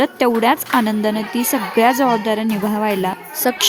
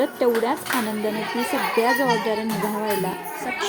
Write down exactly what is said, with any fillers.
तेवढाच आनंदाने ती सगळ्या जबाबदाऱ्या निभावायला सक्षम